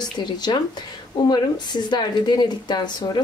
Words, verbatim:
göstereceğim. Umarım sizler de denedikten sonra